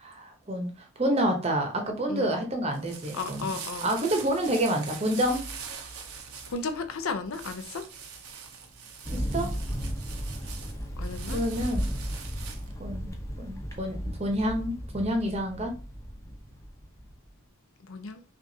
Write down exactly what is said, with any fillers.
본, 본 나왔다. 아까 본드 응. 했던 거 안 되지. 아, 본. 아, 아. 아, 근데 본은 되게 많다. 본점? 본점 하, 하지 않았나? 안 했어? 했어? 안 했나? 그러면은 본, 본, 본, 본향? 본향 이상한가? 뭐냐?